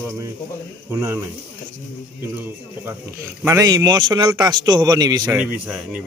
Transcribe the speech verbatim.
আমি শুনা নাই কিন্তু প্ৰকাশ নকৰে মানে ইমোশনাল টাচটো হ'ব নিবিচাৰে নিবিচাৰে